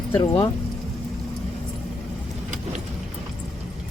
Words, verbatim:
எடுத்துருவோம்.